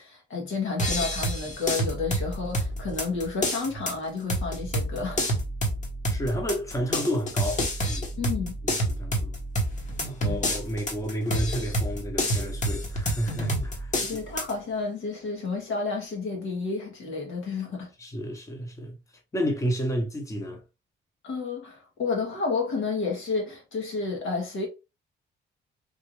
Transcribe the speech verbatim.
哎，经常听到他们的歌，有的时候可能比如说商场啊就会放这些歌。是，他们传唱度很高。嗯。传唱度。然后美国美国人特别疯这个 Taylor Swift。对，他好像就是什么销量世界第一之类的，对吧？是是是。那你平时呢？你自己呢？呃，我的话，我可能也是就是呃随。